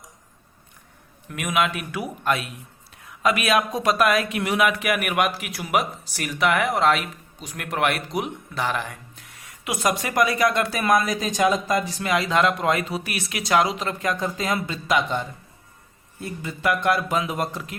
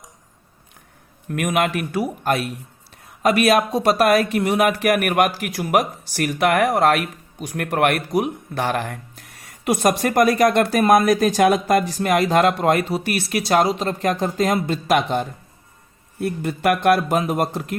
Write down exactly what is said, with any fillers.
Mu naught into आई। अब ये आपको पता है कि म्यू नॉट क्या, निर्वात की चुंबकशीलता है और आई उसमें प्रवाहित कुल धारा है। तो सबसे पहले क्या करते हैं, मान लेते हैं चालक तार जिसमें आई धारा प्रवाहित होती है, इसके चारों तरफ क्या करते हैं हम, वृत्ताकार, एक वृत्ताकार बंद वक्र की